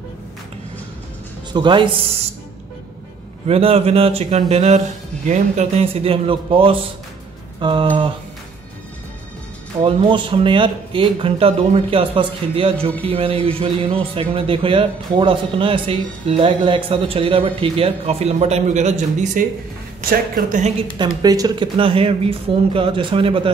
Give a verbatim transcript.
So guys, winner winner chicken dinner game करते हैं सीधे हम लोग पॉज। ऑलमोस्ट हमने यार एक घंटा दो मिनट के आसपास खेल दिया, जो कि मैंने यूजुअली यू नो सेकंड में देखो यार थोड़ा सा तो ना ऐसे ही लैग लैग सा तो चल ही रहा है, बट ठीक है यार काफ़ी लंबा टाइम हो गया था। जल्दी से चेक करते हैं कि टेम्परेचर कितना है अभी फ़ोन का। जैसा मैंने बताया